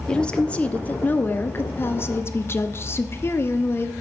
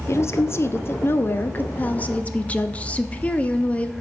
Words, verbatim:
It was conceded that nowhere could the Palisades be judged superior in the way of